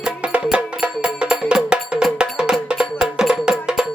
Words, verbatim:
(no speech)